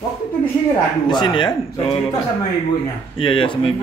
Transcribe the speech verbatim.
Waktu itu di sini Radua. Di sini ya? Saya cerita sama ibunya. Iya, iya, sama ibu.